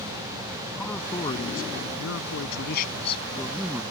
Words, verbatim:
Our authorities and Iroquois traditions were rumored